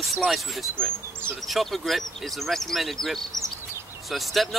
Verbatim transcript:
Slice with this grip. So the chopper grip is the recommended grip. So step number